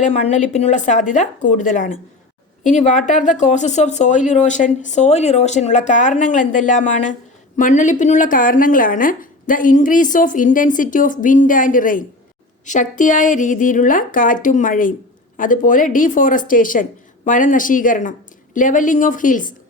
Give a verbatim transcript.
മണ്ണൊലിപ്പിനുള്ള സാധ്യത കൂടുതലാണ്. ഇനി what are the causes of soil erosion? Soil ഇറോഷനുള്ള കാരണങ്ങൾ എന്തെല്ലാമാണ്? മണ്ണൊലിപ്പിനുള്ള കാരണങ്ങളാണ് the increase of intensity of wind and rain, ശക്തിയായ രീതിയിലുള്ള കാറ്റും മഴയും. അതുപോലെ ഡീഫോറസ്റ്റേഷൻ, വനനശീകരണം. Levelling of hills,